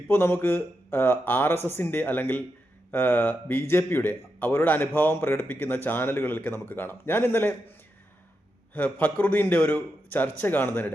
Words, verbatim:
ഇപ്പോൾ നമുക്ക് R S എസിൻ്റെ അല്ലെങ്കിൽ ബി ജെ പിയുടെ അവരുടെ അനുഭവം പ്രകടിപ്പിക്കുന്ന ചാനലുകളിലൊക്കെ നമുക്ക് കാണാം. ഞാൻ ഇന്നലെ ഫക്രുദ്ദീൻ്റെ ഒരു ചർച്ച കാണുന്നതിനിടെ